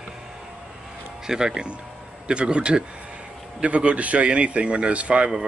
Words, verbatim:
See if I can. Difficult to difficult to show you anything when there's five of them.